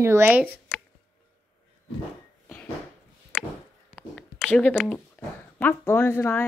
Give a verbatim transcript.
Anyways, should we get the, my phone is not